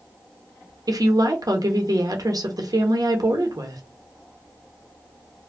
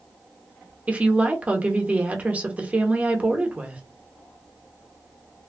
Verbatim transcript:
If you like, I'll give you the address of the family I boarded with.